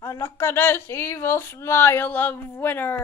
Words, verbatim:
And look at this evil smile of winner.